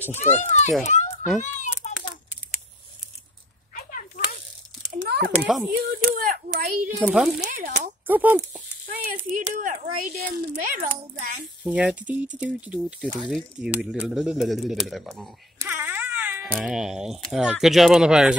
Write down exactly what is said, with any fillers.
Okay. Yeah. Hmm? You can pump. If you do it right in the pump. middle. Go pump. If you do it right in the middle, then. Yeah. Hi. All right. Good job on the fires.